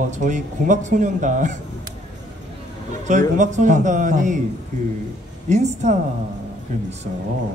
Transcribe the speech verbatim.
어, 저희 고막소년단 저희 고막소년단이 그 인스타그램이 있어요.